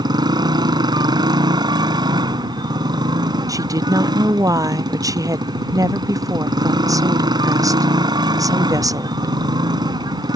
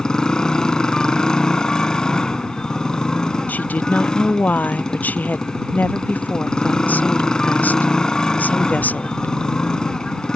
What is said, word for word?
She did not know why, but she had never before felt so depressed, so desolate.